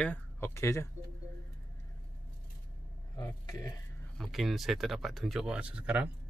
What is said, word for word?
okey je. Okey, mungkin saya tak dapat tunjuk masa sekarang.